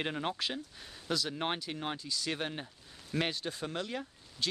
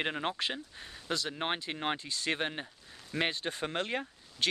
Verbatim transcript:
in an auction. This is a nineteen ninety-seven Mazda Familia.